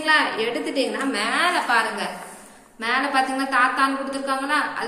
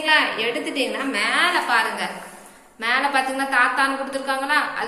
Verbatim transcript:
எடுத்துட்டீங்கன்னா மேல பாருங்க, மேல பாத்தீங்கன்னா தாத்தான்னு கொடுத்துருக்காங்களா.